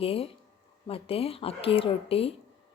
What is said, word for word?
ಮತ್ತು ಅಕ್ಕಿ ರೊಟ್ಟಿ